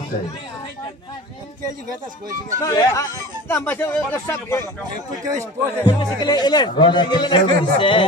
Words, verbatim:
Tambah saya